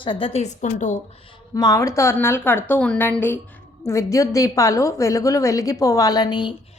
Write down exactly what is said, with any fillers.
శ్రద్ధ తీసుకుంటూ మామిడి తోరణాలు కడుతూ ఉండండి. విద్యుత్ దీపాలు వెలుగులు వెలిగిపోవాలని